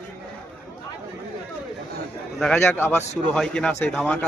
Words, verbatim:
দেখা যাক আবার শুরু হয় কিনা সেই ধামাকা।